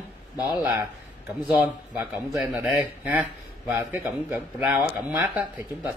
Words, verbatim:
đó là cổng zone và cổng giê en đê ha. Và cái cổng cổng round á, cổng mát á, thì chúng ta